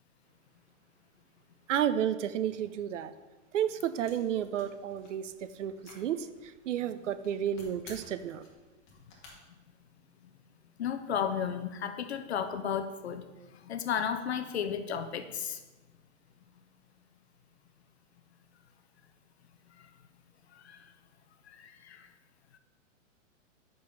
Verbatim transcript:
I will definitely do that. Thanks for telling me about all these different cuisines. You have got me really interested now. No problem. Happy to talk about food. It's one of my favorite topics.